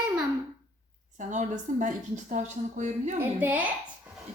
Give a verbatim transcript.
Tamam. Sen oradasın. Ben ikinci tavşanı koyabiliyor muyum? Evet.